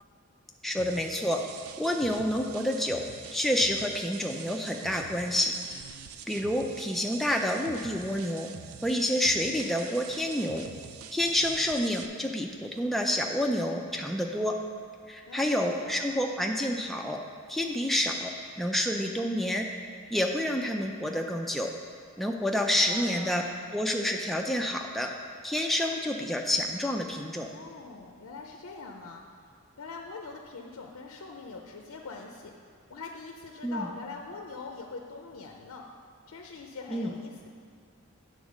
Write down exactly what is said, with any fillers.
说的没错，蜗牛能活得久，确实和品种有很大关系。比如体型大的陆地蜗牛和一些水里的蜗天牛，天生寿命就比普通的小蜗牛长得多。还有生活环境好、天敌少，能顺利冬眠，也会让它们活得更久。能活到十年的，多数是条件好的，天生就比较强壮的品种。哦，原来是这样啊！原来蜗牛的品种跟寿命有直接关系，我还第一次知道，嗯原来蜗牛也会冬眠呢，真是一些很有意嗯。思